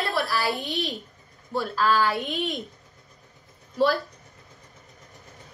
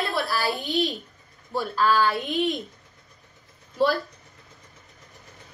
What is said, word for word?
बोल आई, बोल आई, बोल